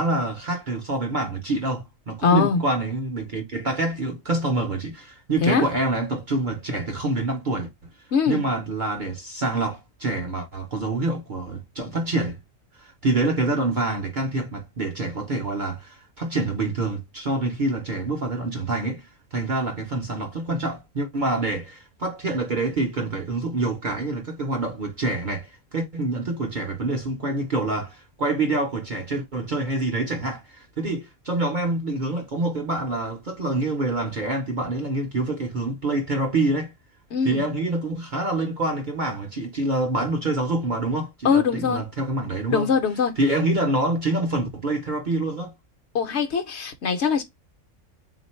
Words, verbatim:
là khác từ so với mảng của chị đâu. Nó cũng liên Ờ, quan đến đến cái cái target customer của chị. Như thế cái á? của em là em tập trung vào trẻ từ không đến năm tuổi. Nhưng Ừ. mà là để sàng lọc trẻ mà có dấu hiệu của chậm phát triển. Thì đấy là cái giai đoạn vàng để can thiệp mà để trẻ có thể gọi là phát triển được bình thường cho đến khi là trẻ bước vào giai đoạn trưởng thành ấy. Thành ra là cái phần sàng lọc rất quan trọng. Nhưng mà để phát hiện được cái đấy thì cần phải ứng dụng nhiều cái như là các cái hoạt động của trẻ này, cách nhận thức của trẻ về vấn đề xung quanh, như kiểu là quay video của trẻ chơi đồ chơi hay gì đấy chẳng hạn. Thế thì trong nhóm em định hướng lại có một cái bạn là rất là nghiêng về làm trẻ em, thì bạn ấy là nghiên cứu về cái hướng play therapy đấy. Thì Ừ. em nghĩ nó cũng khá là liên quan đến cái mảng mà chị chị là bán đồ chơi giáo dục mà đúng không? Chị Ừ, là đúng định rồi. là theo cái mảng đấy đúng Đúng không? rồi, đúng rồi. Thì em nghĩ là nó chính là một phần của play therapy luôn đó. Ồ, hay thế. Này chắc là